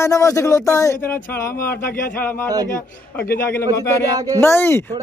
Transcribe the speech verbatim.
ਇਹਨਾਂ ਵਾਸਤੇ ਖਲੋਤਾ ਹੈ। ਛਾਲਾ ਮਾਰਦਾ ਗਿਆ ਛਾਲਾ ਮਾਰਦਾ ਗਿਆ ਅੱਗੇ ਜਾ ਕੇ ਲੰਮਾ ਪੈ ਰਿਹਾ। ਨਹੀਂ